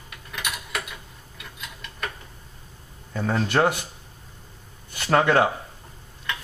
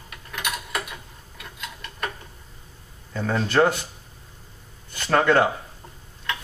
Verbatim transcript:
And then just snug it up.